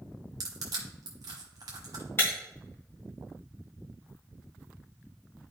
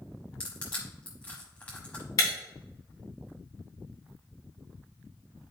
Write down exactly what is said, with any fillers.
(no speech)